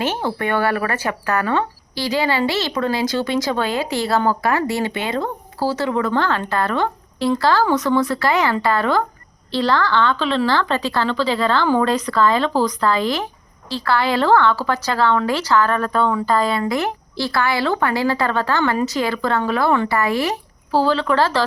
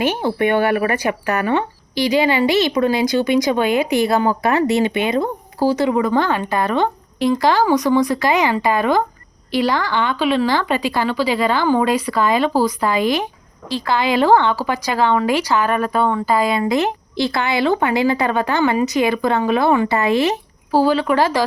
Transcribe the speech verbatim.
ఉపయోగాలు కూడా చెప్తాను. ఇదేనండి ఇప్పుడు నేను చూపించబోయే తీగ మొక్క. దీని పేరు కూతురు బుడుమ అంటారు, ఇంకా ముసుముసుకాయ అంటారు. ఇలా ఆకులున్న ప్రతి కనుపు దగ్గర మూడేసి కాయలు పూస్తాయి. ఈ కాయలు ఆకుపచ్చగా ఉండి చారలతో ఉంటాయండి. ఈ కాయలు పండిన తర్వాత మంచి ఎరుపు రంగులో ఉంటాయి. పువ్వులు కూడా